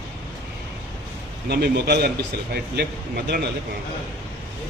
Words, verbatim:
నా మీ ముఖాలు కనిపిస్తారు రైట్ లెఫ్ట్ మధ్యలో లెఫ్ట్